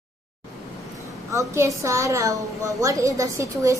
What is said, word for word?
Okay, sir. Uh, what is the situation?